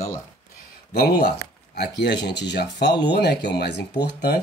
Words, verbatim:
Olha lá. Vamos lá. Aqui a gente já falou, né, que é o mais importante.